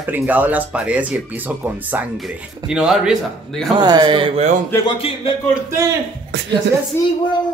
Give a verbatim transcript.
pringado las paredes y el piso con sangre. Y no da risa, digamos. Ay, weón. Llegó aquí, me corté. Y así así, weón.